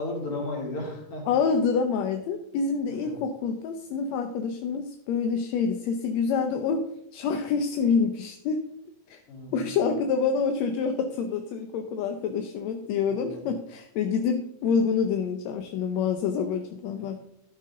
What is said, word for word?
Ağır dramaydı. Ağır dramaydı. Bizim de Evet. ilkokulda sınıf arkadaşımız böyle şeydi. Sesi güzeldi. O şarkıyı söylemişti. O şarkı da bana o çocuğu hatırlatır. İlkokul arkadaşımı diyorum. Hmm. Ve gidip vurgunu dinleyeceğim şimdi Muazzez Abacı'dan bak.